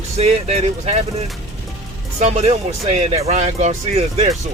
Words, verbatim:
said that it was happening, some of them were saying that Ryan Garcia is their source.